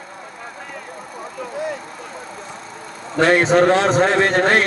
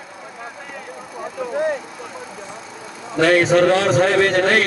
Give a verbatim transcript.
नहीं सरदार साहब नहीं